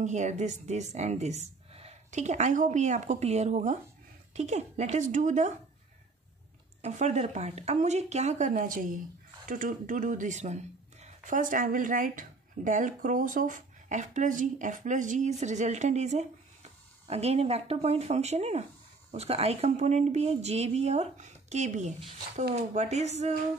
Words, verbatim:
here this this and this. ठीक है, I hope ये आपको क्लियर होगा. ठीक है, let us do the further part. अब मुझे क्या करना चाहिए to to to do this one. First I will write del cross of f plus g. f plus g is resultant is a again a vector point function है ना, उसका i component भी है, j भी है और k भी है. तो what is